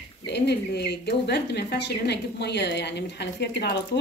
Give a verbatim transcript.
لان الجو برد ما ينفعش ان انا اجيب ميه يعني من الحنفيه كده على طول.